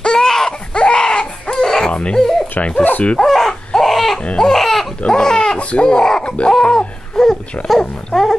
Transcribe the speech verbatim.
Mommy trying to soothe. And we don't know what to soothe, but we'll try.